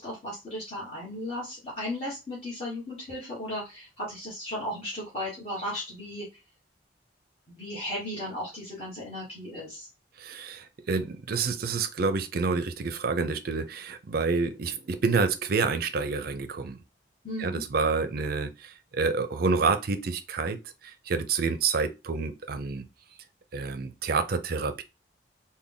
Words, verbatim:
auf was du dich da einlass einlässt mit dieser Jugendhilfe? Oder hat dich das schon auch ein Stück weit überrascht, wie wie heavy dann auch diese ganze Energie ist? Äh, das ist das ist, glaube ich, genau die richtige Frage an der Stelle, weil ich ich bin da als Quereinsteiger reingekommen. Ja, Mhm. das war 'ne, äh, Honorartätigkeit. Ich hatte zu dem Zeitpunkt an, ähm, Theatertherapie